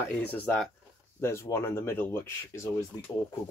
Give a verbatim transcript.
is is that there's one in the middle which is always the awkward